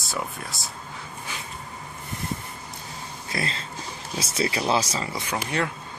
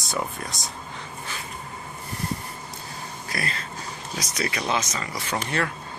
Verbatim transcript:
It's obvious. Okay, let's take a last angle from here.